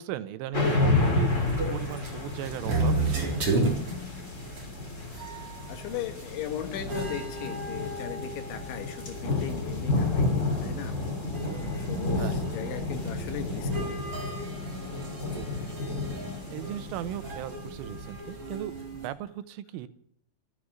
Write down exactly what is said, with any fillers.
বুঝছেন? ইদানিং পরিমাণ সবুজ জায়গার অভাব। ঠিক। আসলে এমনটাই তো দেখছি যে চারিদিকে তাকাই শুধু বিল্ডিং, বিল্ডিং আর বিল্ডিং, তাই না? হ্যাঁ। সবুজ জায়গা কিন্তু আসলেই মিস করি। এই জিনিসটা আমিও খেয়াল করছি রিসেন্টলি। কিন্তু ব্যাপার হচ্ছে কি